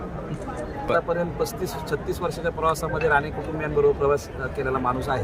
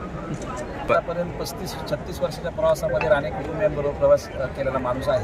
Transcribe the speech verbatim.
आतापर्यंत पस्तीस छत्तीस वर्षाच्या प्रवासामध्ये राणे कुटुंबियांबरोबर प्रवास केलेला माणूस आहे.